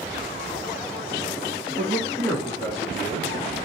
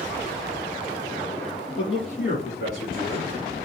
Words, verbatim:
Well, look here, Professor George.